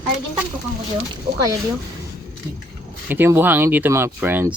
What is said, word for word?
Ay, gintang tukang ko diyo. O kaya diyo. Ito yung buhangin dito mga friends.